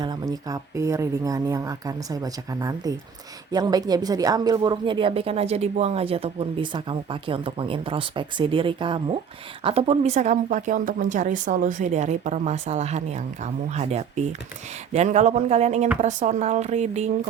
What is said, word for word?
dalam menyikapi readingan yang akan saya bacakan nanti. Yang baiknya bisa diambil, buruknya diabaikan aja, dibuang aja, ataupun bisa kamu pakai untuk mengintrospeksi diri kamu, ataupun bisa kamu pakai untuk mencari solusi dari permasalahan yang kamu hadapi. Dan kalaupun kalian ingin personal reading,